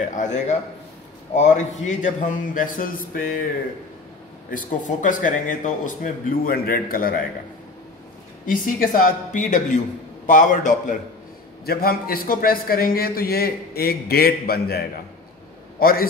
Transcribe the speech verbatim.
आ जाएगा। और ये जब हम वेसल्स पे इसको फोकस करेंगे तो उसमें ब्लू एंड रेड कलर आएगा। इसी के साथ पी डब्ल्यू पावर डॉपलर, जब हम इसको प्रेस करेंगे तो ये एक गेट बन जाएगा और इस